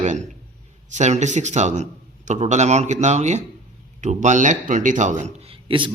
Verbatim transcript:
Seventy six thousand, तो total amount कितना हो गया to one lakh twenty thousand. इस